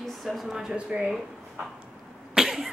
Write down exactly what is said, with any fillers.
you so, so much. It was great.